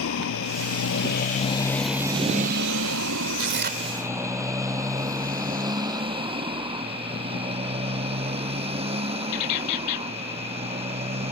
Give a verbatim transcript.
(no speech)